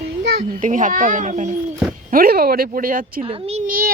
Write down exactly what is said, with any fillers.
তুমি হাত পাবে না ওখানে। ওরে বাবা রে, পড়ে যাচ্ছিল।